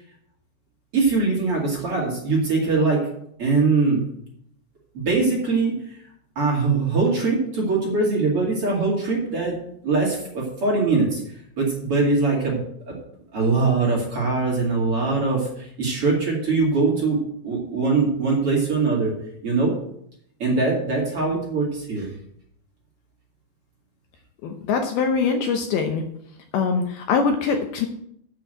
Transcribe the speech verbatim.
If you live in Águas Claras, you take a like and basically a whole trip to go to Brasilia, but it's a whole trip that lasts forty minutes. But but it's like a, a, a lot of cars and a lot of structure to you go to one one place to another, you know, and that that's how it works here. That's very interesting. Um, I would c-